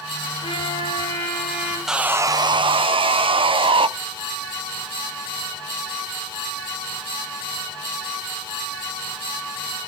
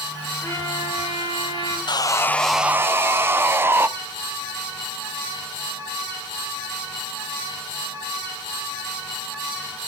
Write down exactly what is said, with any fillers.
(no speech)